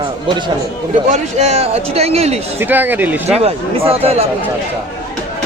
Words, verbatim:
বরিশালে চিটাগাং ইলিশ চিটাগাং ইলিশ জি ভাই মিছা কথা লাভ আচ্ছা